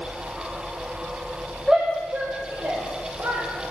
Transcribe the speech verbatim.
(no speech)